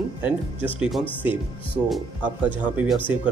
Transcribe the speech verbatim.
And just click on save. सो आपका जहाँ पे भी आप सेव